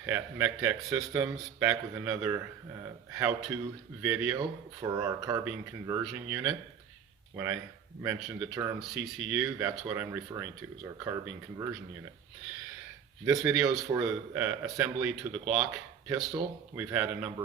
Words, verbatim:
At MECTEC Systems, back with another uh, how-to video for our carbine conversion unit. When I mentioned the term C C U, that's what I'm referring to, is our carbine conversion unit. This video is for uh, assembly to the Glock pistol. We've had a number